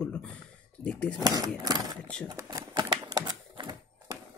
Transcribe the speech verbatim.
बोलो देखते हैं इसमें क्या। अच्छा